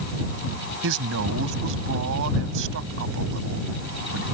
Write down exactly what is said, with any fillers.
His nose was broad and stuck up a little.